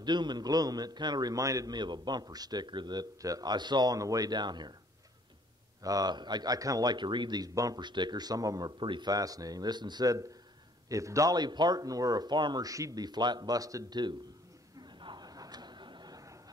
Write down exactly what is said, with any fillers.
doom and gloom, it kind of reminded me of a bumper sticker that uh, I saw on the way down here. Uh, I, I kind of like to read these bumper stickers. Some of them are pretty fascinating. This one said, if Dolly Parton were a farmer, she'd be flat busted too.